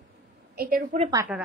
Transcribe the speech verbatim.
এটার উপরে পাটা